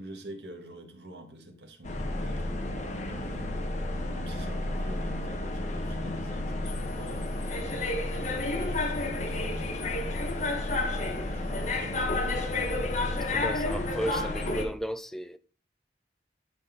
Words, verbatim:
Je sais que j'aurai toujours un peu cette passion. Ladies, remember you country with the A G train to construction. The next stop on this train will be National Avenue. C'est un proche, ça met une bonne ambiance et